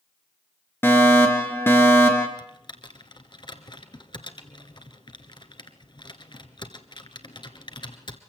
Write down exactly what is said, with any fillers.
(no speech)